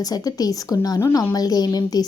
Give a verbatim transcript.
అయితే తీసుకున్నాను. నార్మల్గా ఏమేమి తీసుకున్నాను